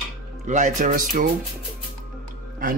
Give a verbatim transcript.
lighter a stove, and